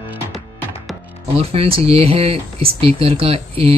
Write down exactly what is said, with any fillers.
और फ्रेंड्स ये है स्पीकर का